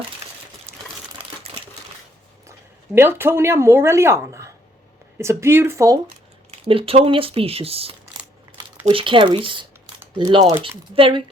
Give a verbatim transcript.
Miltonia morelliana. It's a beautiful Miltonia species which carries large, very